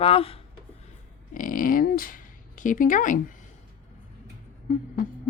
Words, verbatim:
and keeping going.